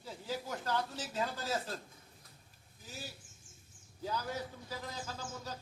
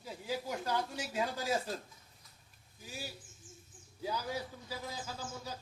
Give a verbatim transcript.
एक गोष्ट अजून एक ध्यानात आली असेल की ज्यावेळेस तुमच्याकडे एखादा मुलगा